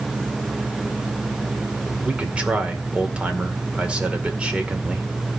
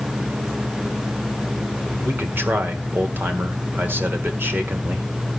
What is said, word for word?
We could try, old-timer, I said a bit shakenly.